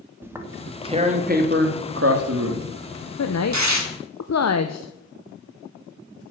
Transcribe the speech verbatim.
Carrying paper across the room. Good night. Obliged.